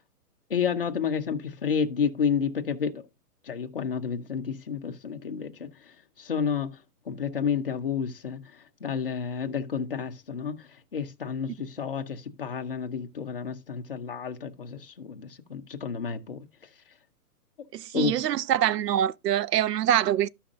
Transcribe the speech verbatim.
E a nord magari siam più freddi, quindi perché vedo cioè io qua a nord vedo tantissime persone che invece sono completamente avulse dal dal contesto, no, e stanno sui social, si parlano addirittura da una stanza all'altra, cose assurde secon secondo me poi. Sì, io O sono stata al nord e ho notato che